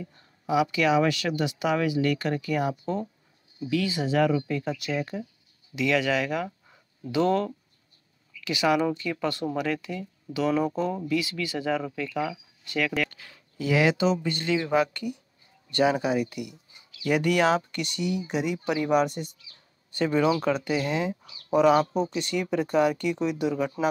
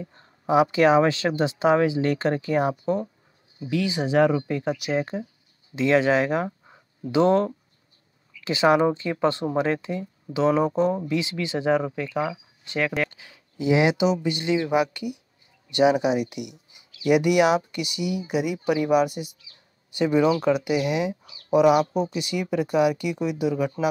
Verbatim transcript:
आपके आवश्यक दस्तावेज लेकर के आपको बीस हजार रुपये का चेक दिया जाएगा। दो किसानों के पशु मरे थे, दोनों को बीस बीस हजार रुपये का चेक। यह तो बिजली विभाग की जानकारी थी। यदि आप किसी गरीब परिवार से से बिलोंग करते हैं और आपको किसी प्रकार की कोई दुर्घटना